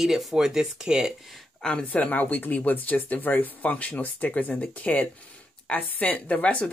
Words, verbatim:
needed for this kit, um, instead of my weekly, was just the very functional stickers in the kit. I sent the rest of